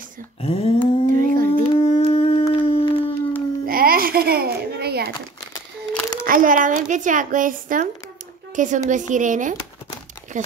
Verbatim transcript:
Try कर दी eh, sbagliato. Allora a me piaceva questo, che sono due sirene, che